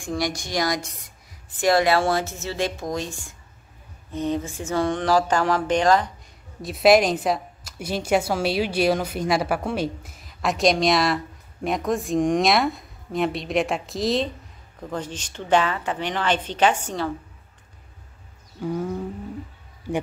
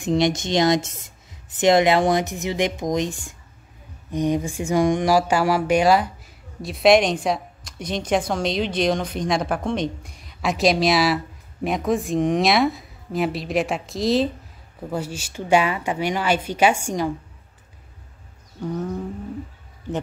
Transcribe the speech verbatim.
Assim, é de antes. Se olhar o antes e o depois, é, vocês vão notar uma bela diferença. Gente, já são meio-dia, eu não fiz nada pra comer. Aqui é minha, minha cozinha. Minha Bíblia tá aqui, que eu gosto de estudar, tá vendo? Aí fica assim, ó. Hum...